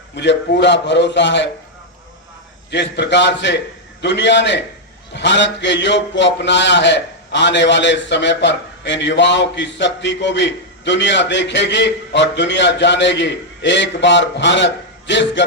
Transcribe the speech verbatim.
मुझे पूरा भरोसा है जिस प्रकार से दुनिया ने भारत के योग को अपनाया है, आने वाले समय पर इन युवाओं की शक्ति को भी दुनिया देखेगी और दुनिया जानेगी। एक बार भारत जिस